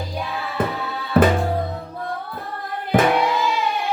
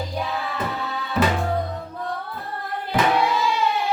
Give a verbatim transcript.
(no speech)